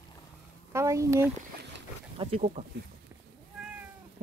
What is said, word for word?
かわいいね。あっち行こうか。